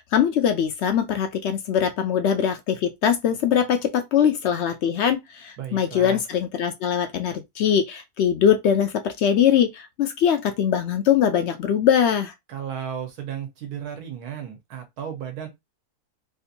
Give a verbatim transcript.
Kamu juga bisa memperhatikan seberapa mudah beraktivitas dan seberapa cepat pulih setelah latihan. Kemajuan Baiklah. sering terasa lewat energi, tidur, dan rasa percaya diri, meski angka timbangan tuh nggak banyak berubah. Kalau sedang cedera ringan atau badan